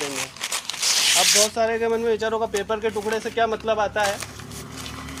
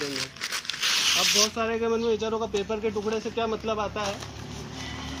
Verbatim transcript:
अब बहुत सारे के मन में विचारों का पेपर के टुकड़े से क्या मतलब आता है।